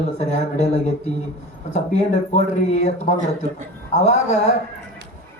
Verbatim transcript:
ಸರಿಯಾಗಿ ನಡೆಯಲಾಗೈತಿ ಒಂದ್ ಸ್ವಲ್ಪ ಏನ್ ಕೊಡ್ರಿ ಎತ್ ಬಂದಿರ್ತೀವಿ. ಅವಾಗ